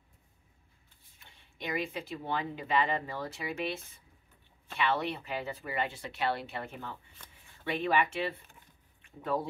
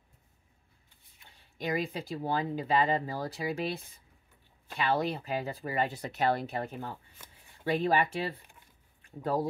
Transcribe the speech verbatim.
Area fifty-one, Nevada military base. Cali. Okay, that's weird. I just said Cali and Cali came out. Radioactive. Go